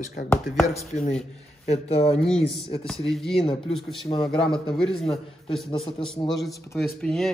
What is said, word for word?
То есть как бы это верх спины, это низ, это середина, плюс ко всему она грамотно вырезана, то есть она, соответственно, ложится по твоей спине.